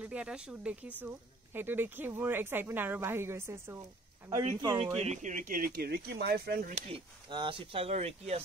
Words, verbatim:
Already এটা shoot দেখিছো হেতু দেখি মোৰ এক্সাইটমেন্ট আৰু বাঢ়ি গৈছে so Ricky, Ricky, Ricky, Ricky, Ricky, Ricky, my friend Ricky, uh, Sipsagar Ricky.